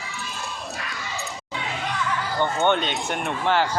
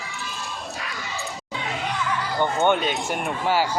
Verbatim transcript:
โอ้โหเหล็กสนุกมากครับ